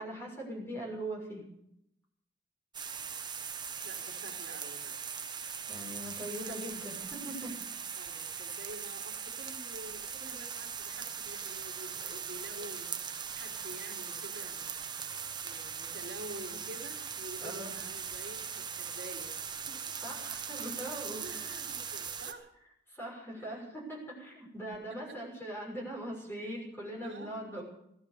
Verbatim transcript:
على حسب البيئة اللي هو فيها. لا بس احنا قوي يعني أنا طيبة جدا. صدقيني اصل كل كل الناس عارفه الحبس بيلاقوا حد يعني كده متلون كده يقولوا زي الكذاب. صح برافو صح فعلا. ده ده مثلا في عندنا مصريين كلنا بنقعد